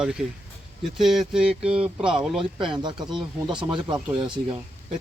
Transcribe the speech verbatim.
ਵਿਖੇ ਜਿੱਥੇ ਇੱਥੇ ਇੱਕ ਭਰਾ ਵੱਲੋਂ ਭੈਣ ਦਾ ਕਤਲ ਹੋਣ ਦਾ ਸਮਾਚਾਰ ਪ੍ਰਾਪਤ ਹੋਇਆ ਸੀਗਾ।